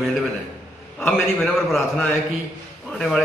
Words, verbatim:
आप मेरी विनम्र प्रार्थना है कि आने वाले